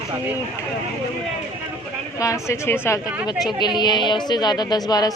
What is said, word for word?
पाँच से छः साल तक के बच्चों के लिए या उससे ज़्यादा दस बारह